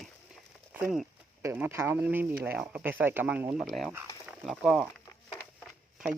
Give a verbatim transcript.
ซึ่งเปลือกมะพร้าวมันไม่มีแล้วเอาไปใส่กระมังนู้นหมดแล้วแล้วก็